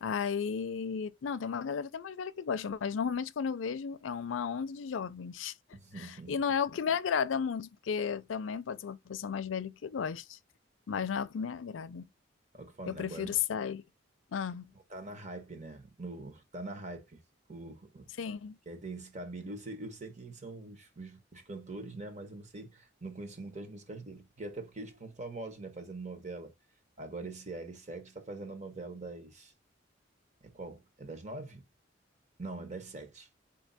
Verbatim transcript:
Aí, não, tem uma galera até mais velha que gosta, mas normalmente quando eu vejo é uma onda de jovens. E não é o que me agrada muito, porque também pode ser uma pessoa mais velha que goste, mas não é o que me agrada. É o que eu falo, Eu né? prefiro Agora sair. Ah, tá na hype, né? No, tá na hype. O, sim. que aí tem esse cabelo. Eu sei, eu sei quem são os, os, os cantores, né? Mas eu não sei, não conheço muitas músicas dele. Porque, até porque eles ficam famosos, né? Fazendo novela. Agora esse L sete tá fazendo a novela das. É qual? É das nove? Não, é das sete.